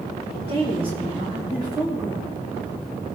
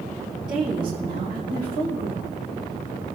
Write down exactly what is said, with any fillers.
Daily is now at the full.